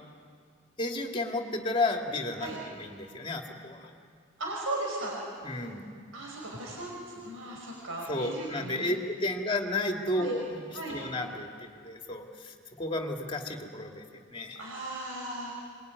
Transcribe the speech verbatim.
永住権持ってたらビザなくてもいいんですよね、あそこは。あ、そうでした？うん。あ、そうか、私のつまあ、そっか、永そう、なんで住権永住権がないとええ、はい。必要なんでっていうので、そう、そこが難しいところですよね。ああ。